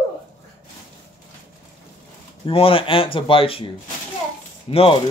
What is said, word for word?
You want an ant to bite you? Yes. No, dude.